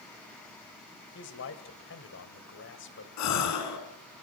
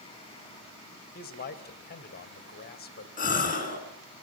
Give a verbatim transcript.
His life depended on the grasp of